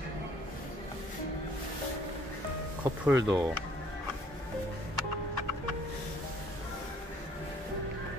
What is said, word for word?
커플도